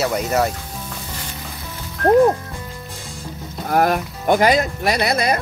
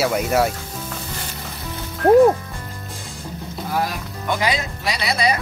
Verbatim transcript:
gia vị thôi. Uh. À, ok, lẹ lẹ lẹ.